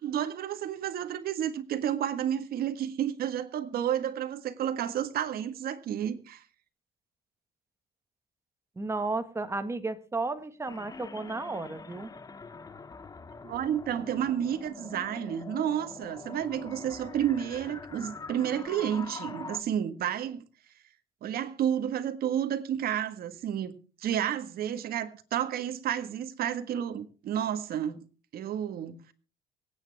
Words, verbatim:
Doida para você me fazer outra visita, porque tem o quarto da minha filha aqui, que eu já tô doida para você colocar seus talentos aqui. Nossa, amiga, é só me chamar que eu vou na hora, viu? Olha, então, tem uma amiga designer. Nossa, você vai ver que você é sua primeira, primeira cliente. Assim, vai olhar tudo, fazer tudo aqui em casa, assim, de A a Z, chegar, troca isso, faz isso, faz aquilo. Nossa, eu